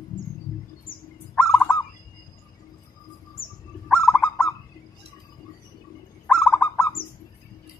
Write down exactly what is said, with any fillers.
(no speech)